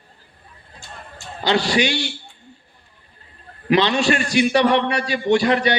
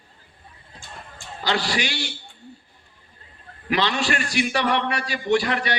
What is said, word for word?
আর সেই মানুষের চিন্তা ভাবনা যে বোঝার জায়গা